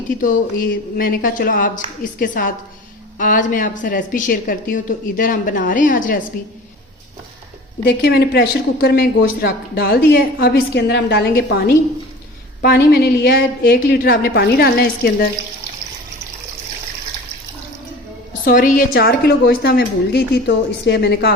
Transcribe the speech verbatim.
थी तो ये मैंने कहा चलो आप इसके साथ आज मैं आपसे रेसिपी शेयर करती हूँ। तो इधर हम बना रहे हैं आज रेसिपी। देखिए मैंने प्रेशर कुकर में गोश्त रख डाल दिया है। अब इसके अंदर हम डालेंगे पानी। पानी मैंने लिया है एक लीटर, आपने पानी डालना है इसके अंदर। सॉरी ये चार किलो गोश्त था, मैं भूल गई थी तो इसलिए मैंने कहा